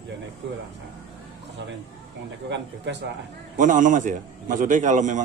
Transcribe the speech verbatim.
Ya nego lah. Kosorin. Wong nego kan bebas lah. Ngono ono Mas ya. Maksudnya kalau memang